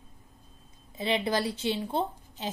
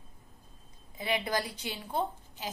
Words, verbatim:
red वाली chain को